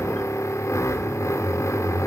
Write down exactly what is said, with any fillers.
(no speech)